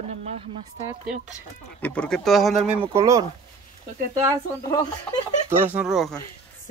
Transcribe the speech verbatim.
Pone más, más tarde otra. ¿Y por qué todas son del mismo color? Porque todas son rojas. ¿Todas son rojas?